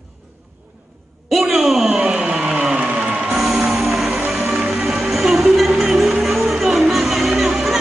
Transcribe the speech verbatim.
Uno.